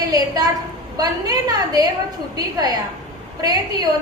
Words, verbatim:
લેતા જ બંનેના દેહ છૂટી ગયા. પ્રેતીઓ